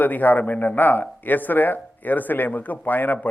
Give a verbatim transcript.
அதிகாரம் என்னன்னா எஸ்ரா எருசலேமுக்கு பயணப்பட்டு